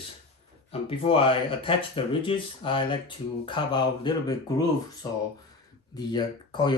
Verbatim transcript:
Um, before I attach the ridges, I like to carve out a little bit groove so the uh, coil